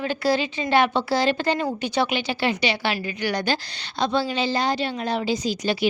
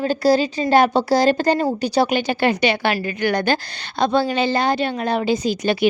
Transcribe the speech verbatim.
ഇവിടെ കയറിയിട്ടുണ്ട്. അപ്പോൾ കയറിയപ്പോൾ തന്നെ ഊട്ടി ചോക്ലേറ്റ് ഒക്കെ ഉണ്ട് കണ്ടിട്ടുള്ളത്. അപ്പോൾ അങ്ങനെ എല്ലാവരും ഞങ്ങൾ അവിടെ സീറ്റിലൊക്കെ